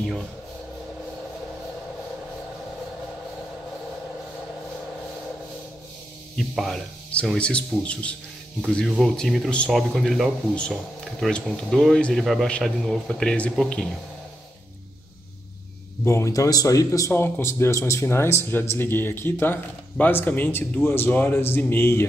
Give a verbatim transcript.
mio. E para. São esses pulsos. Inclusive o voltímetro sobe quando ele dá o pulso. Ó. quatorze ponto dois, ele vai baixar de novo para treze e pouquinho. Bom, então é isso aí, pessoal. Considerações finais. Já desliguei aqui, tá? Basicamente duas horas e meia